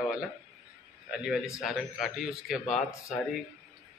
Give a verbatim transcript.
वाला काली वाली सारंग काटी, उसके बाद सारी